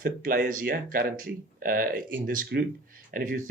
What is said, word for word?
fit players here currently uh, in this group. And if you